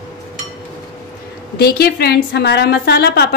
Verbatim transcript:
देखिए फ्रेंड्स, हमारा मसाला पापड़